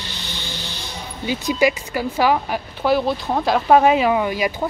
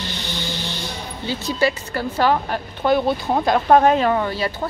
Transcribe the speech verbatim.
Les Tipex comme ça, à trois euros trente. Alors pareil, hein, il y a trois